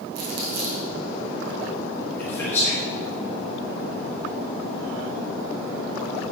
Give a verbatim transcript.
Infinity.